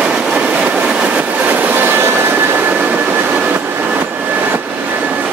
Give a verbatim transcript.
(no speech)